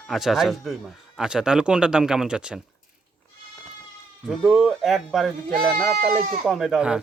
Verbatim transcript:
আচ্ছা আচ্ছা দুই মাস। আচ্ছা তাহলে কোনটার দাম কেমন চাচ্ছেন? শুধু একবারে দিতে না তাহলে একটু কমে দাও,